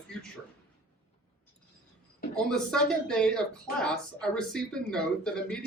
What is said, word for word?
future. On the second day of class, I received a note that a meeting